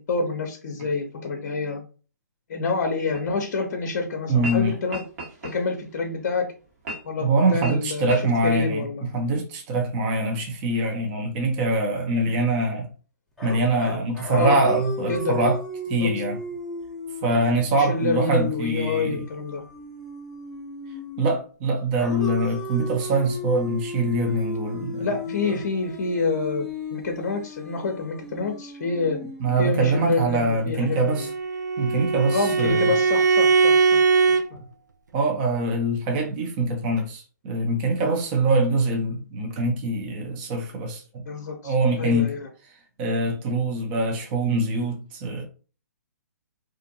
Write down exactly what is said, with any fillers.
تطور من نفسك ازاي الفتره الجايه؟ ناوي على ايه؟ ناوي اشتغل في أي شركه مثلا؟ هل امم انت ناوي تكمل في التراك بتاعك ولا هو انا محددتش تعمل تراك شيفت معين، كارير يعني ولا؟ محددتش تراك معين امشي فيه. يعني هو ميكانيكا مليانه مليانه متفرعه جدا. تفرعات كتير بالظبط. يعني. فيعني ماشين صعب ليرنينج الواحد واي اي ي... الكلام ده. لا لا، ده الكمبيوتر ساينس هو المشين ليرنينج وال... لا، في في في آه، ميكاترونكس، ابن اخويا كان ميكاترونكس، في ما في ماشين بكلمك ليرنينج على وفي ميكانيكا حاجات. بس. ميكانيكا اه بس. ميكانيكا بس، صح صح صح صح صح. اه آه، الحاجات دي في ميكاترونكس. آه، ميكانيكا بس اللي هو الجزء الميكانيكي آه، صرف بس. بالظبط. هو ايوه ميكانيكا. ايوه. آه، طروز بقى، شحوم، زيوت.